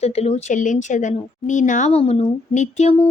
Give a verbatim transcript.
స్తుతులు చెల్లించెదను. నీ నామమును నిత్యము